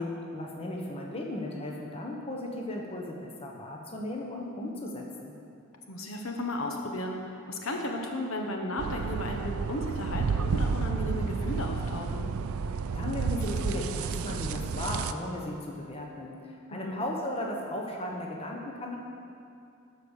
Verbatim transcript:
Was nehme ich für mein Leben mit, helfen dann, positive Impulse besser wahrzunehmen und umzusetzen. Das muss ich auf jeden Fall mal ausprobieren. Was kann ich aber tun, wenn beim Nachdenken über eine Übung Unsicherheit oder unangenehme Gefühle auftauchen? Dann nehmen Sie Gefühle erstmal bewusst wahr, ohne sie zu bewerten. Eine Pause oder das Aufschreiben der Gedanken kann